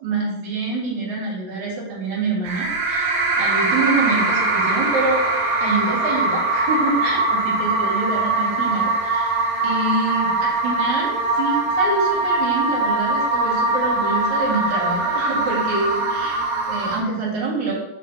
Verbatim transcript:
Más bien vinieron a ayudar eso también a mi hermana. Al último momento se ofrecieron, pero ayuda es ayuda. Así que sí ayudaron al final. Y al final sí salió súper bien, la verdad estuve súper orgullosa de mi trabajo porque, eh, aunque saltaron globos